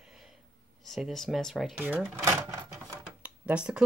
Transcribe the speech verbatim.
See this mess right here? That's the